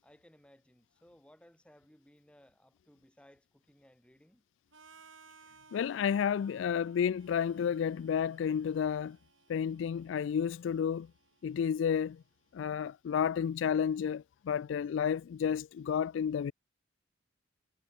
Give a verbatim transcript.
I can imagine. So, what else have you been uh, up to besides cooking and reading? Well, I have uh, been trying to get back into the painting I used to do. It is a uh, lot in challenge, uh, but uh, life just got in the way.